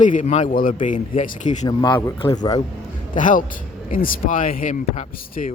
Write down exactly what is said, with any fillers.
I believe it might well have been the execution of Margaret Clitheroe that helped inspire him perhaps to